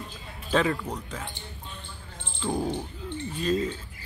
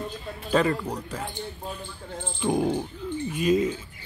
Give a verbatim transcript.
Tarot बोलते हैं। तो ये